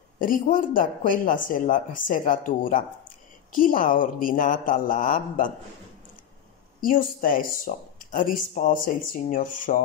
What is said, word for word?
Riguardo a quella serratura, chi l'ha ordinata alla Abba? Io stesso, rispose il signor Shaw.